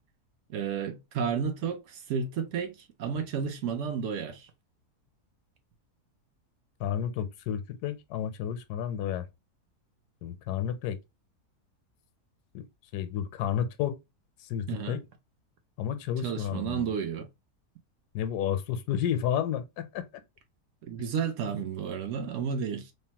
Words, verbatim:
Ee, karnı tok, sırtı pek ama çalışmadan doyar. Karnı tok, sırtı pek ama çalışmadan doyar. Şimdi karnı pek. Şey dur, karnı tok, Hı sırtı hı. pek ama çalışmadan Çalışmadan doyuyor. doyuyor. Ne bu, Ağustos böceği falan mı? Güzel tahmin bu arada ama değil.